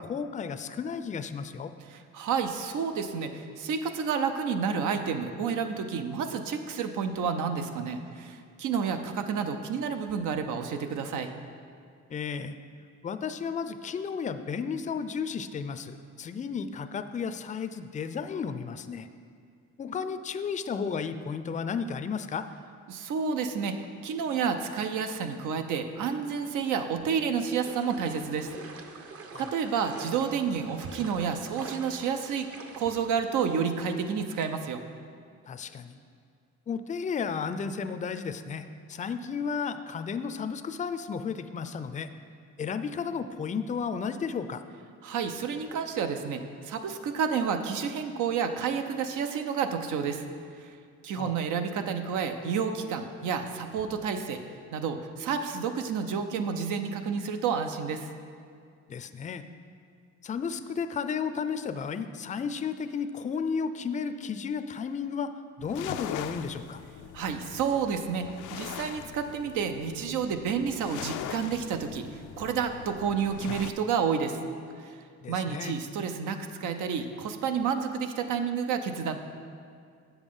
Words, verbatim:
後悔が少ない気がしますよ。はい、そうですね。生活が楽になるアイテムを選ぶとき、まずチェックするポイントは何ですかね。機能や価格など気になる部分があれば教えてください。えー私はまず機能や便利さを重視しています。次に価格やサイズ、デザインを見ますね。他に注意した方がいいポイントは何かありますか？そうですね。機能や使いやすさに加えて安全性やお手入れのしやすさも大切です。例えば自動電源オフ機能や掃除のしやすい構造があるとより快適に使えますよ。確かに。お手入れや安全性も大事ですね。最近は家電のサブスクサービスも増えてきましたので、選び方のポイントは同じでしょうか？はい、それに関してはですね、サブスク家電は機種変更や解約がしやすいのが特徴です。基本の選び方に加え、利用期間やサポート体制などサービス独自の条件も事前に確認すると安心です。ですね。サブスクで家電を試した場合、最終的に購入を決める基準やタイミングはどんなことが多いんでしょうか？はい、そうですね。実際に使ってみて日常で便利さを実感できたとき、これだと購入を決める人が多いです。ですね。毎日ストレスなく使えたり、コスパに満足できたタイミングが決断